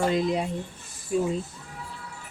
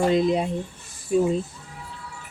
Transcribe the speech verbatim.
बनवलेली आहे पिवळी.